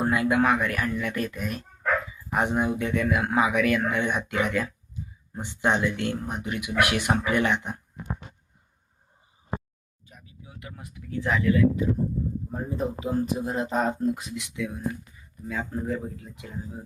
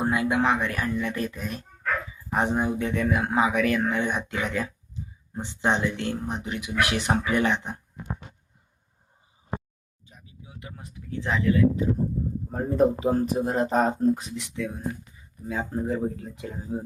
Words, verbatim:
पुन्हा एकदा माघारी आणण्यात येत आहे. आज न उद्या त्या माघारी येणार हत्तीला त्या. मस्त झालं ते. माधुरीचा विषय संपलेला आता. चाबी पिऊन तर मस्तपैकी झालेलं आहे मित्रांनो. तुम्हाला मी दाखवतो आमचं घर आता आतनं कसं दिसतंय म्हणून. तुम्ही आतनं घर बघितलं चला.